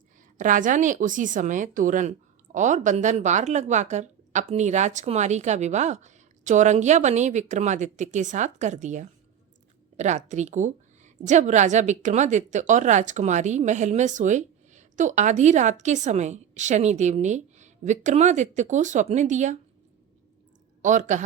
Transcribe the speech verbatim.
राजा ने उसी समय तोरण और बंधन बार लगवाकर अपनी राजकुमारी का विवाह चौरंगिया बने विक्रमादित्य के साथ कर दिया। रात्रि को जब राजा विक्रमादित्य और राजकुमारी महल में सोए तो आधी रात के समय शनिदेव ने विक्रमादित्य को स्वप्न दिया और कहा,